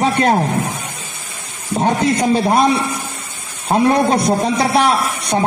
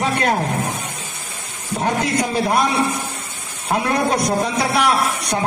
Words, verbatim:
क्या है? भारतीय संविधान हम लोगों को स्वतंत्रता